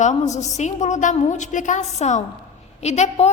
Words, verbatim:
Usamos o símbolo da multiplicação e depois